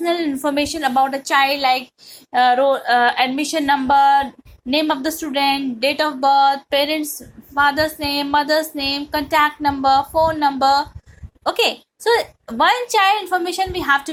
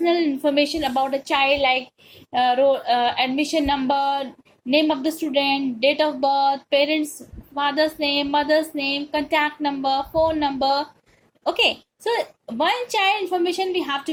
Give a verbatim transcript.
information about a child, like uh, roll, uh, admission number, name of the student, date of birth, parents, father's name, mother's name, contact number, phone number. Okay, so one child information we have to